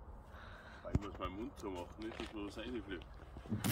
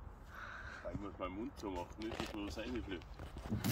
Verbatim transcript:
Ich muss meinen Mund zumachen, nicht die bloß reingeflippt.